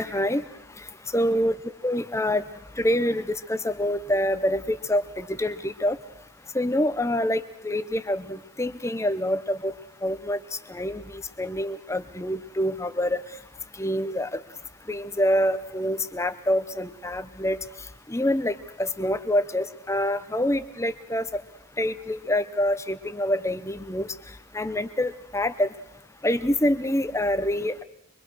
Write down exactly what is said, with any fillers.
Hi. So today, uh, today we will discuss about the benefits of digital detox. So you know, uh, like lately, I've been thinking a lot about how much time we spending uh, glued to our screens, uh, screens, uh, phones, laptops, and tablets, even like uh, smartwatches. Uh, how it like uh, subtly like uh, shaping our daily moods and mental patterns. I recently uh, re-